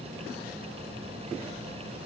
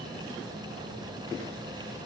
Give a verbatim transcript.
(no speech)